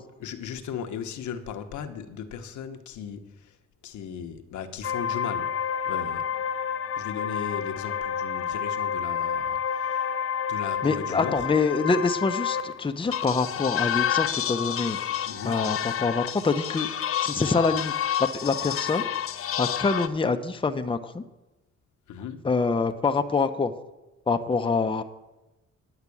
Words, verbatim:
Justement, et aussi je ne parle pas de, de personnes qui, qui, bah, qui font du mal. Euh, je vais donner l'exemple du dirigeant de la, de la Mais Corée du attends, Nord. mais laisse-moi juste te dire par rapport à l'exemple que tu as donné euh, par rapport à Macron, tu as dit que c'est c'est ça la limite. La, la personne a calomnié, a diffamé Macron Mhm. euh, par rapport à quoi? Par rapport